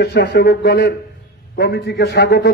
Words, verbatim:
স্বেচ্ছাসেবক দলের কমিটিকে স্বাগত